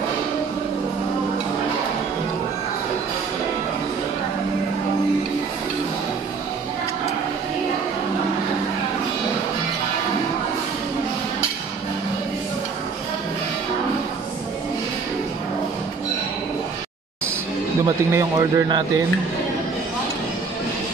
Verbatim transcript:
Dumating na yung order natin.